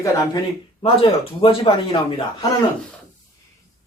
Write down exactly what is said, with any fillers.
그러니까 남편이 맞아요. 두 가지 반응이 나옵니다. 하나는